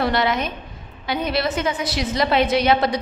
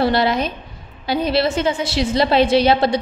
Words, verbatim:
होणार आहे आणि हे व्यवस्थित असं शिजलं पाहिजे या पद्धतीने